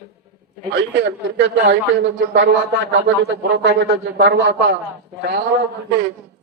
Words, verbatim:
IPL cricket లో IPL వచ్చిన తర్వాత కబడ్డీలో ప్రో కబడ్డీ వచ్చిన తర్వాత చాలా మంది